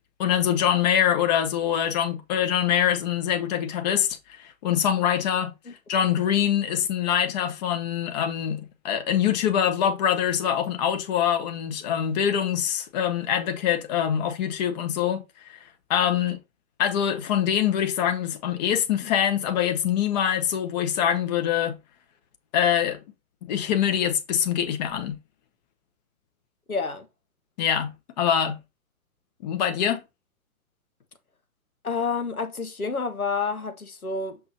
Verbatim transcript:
Und dann so John Mayer oder so. äh, John, äh, John Mayer ist ein sehr guter Gitarrist und Songwriter. John Green ist ein Leiter von ähm, äh, ein YouTuber, Vlogbrothers, aber auch ein Autor und ähm, Bildungs-Advocate ähm, auf YouTube und so. Ähm, also von denen würde ich sagen, das am ehesten Fans, aber jetzt niemals so, wo ich sagen würde, äh, ich himmel die jetzt bis zum geht nicht mehr an. Ja. Ja, aber bei dir? Ähm, als ich jünger war, hatte ich so